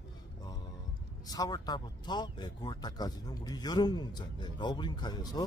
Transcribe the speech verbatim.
어, 사월 달부터 네, 구월 달까지는 우리 여름 공장 네, 러브링카에서